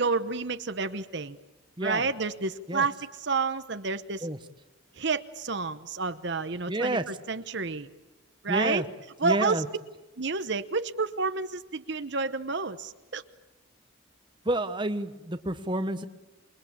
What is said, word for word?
go a remix of everything, yeah. right? There's this classic yes. songs, and there's this yes. hit songs of the, you know, yes. twenty-first century, right? Yeah. Well, yes. well, speaking of music, which performances did you enjoy the most? Well, I the performance